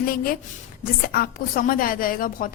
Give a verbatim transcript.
लेंगे, जिससे आपको समझ आ जाएगा बहुत